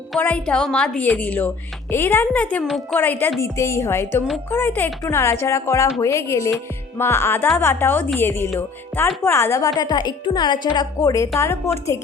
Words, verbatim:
কড়াইটাও মা দিয়ে দিল। এই রান্নাতে মুগ কড়াইটা দিতেই হয়। তো মুগ কড়াইটা একটু নাড়াচাড়া করা হয়ে গেলে মা আদা বাটাও দিয়ে দিল। তারপর আদা বাটাটা একটু নাড়াচাড়া করে তারপর থেকে